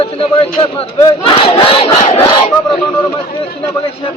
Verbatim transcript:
সিনা বগে শেখ মারবে